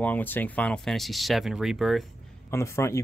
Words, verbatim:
along with saying Final Fantasy seven Rebirth. On the front, you